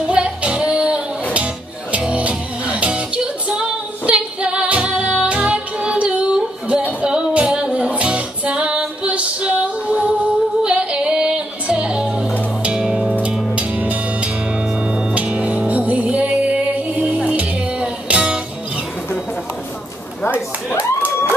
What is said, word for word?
Nice.